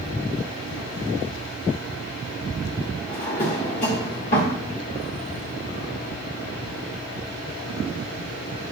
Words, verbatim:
(no speech)